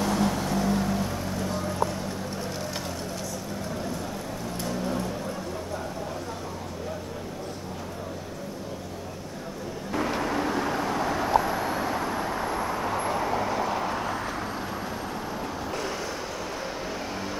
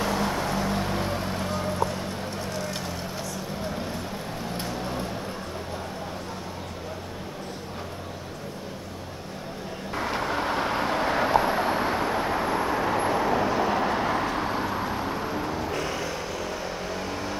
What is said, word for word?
(no speech)